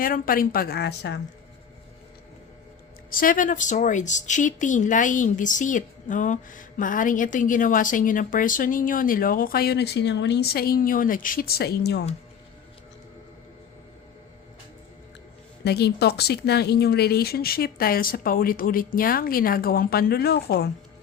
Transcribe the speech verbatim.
meron pa ring pag-asa. Seven of Swords, cheating, lying, deceit, no? Maaring ito yung ginawa sa inyo ng person ninyo, niloko kayo, nagsinungaling sa inyo, nag-cheat sa inyo. Naging toxic na ang inyong relationship dahil sa paulit-ulit niyang ginagawang panluloko.